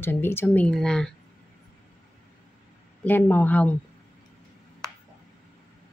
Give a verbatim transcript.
chuẩn bị cho mình là len màu hồng,